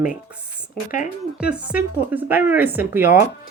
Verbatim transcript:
makes. Okay, just simple. It's very very simple, y'all.